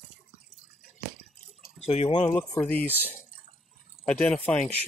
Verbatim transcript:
So you want to look for these identifying